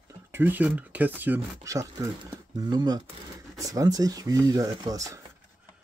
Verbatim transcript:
Türchen, Kästchen, Schachtel Nummer zwanzig. Wieder etwas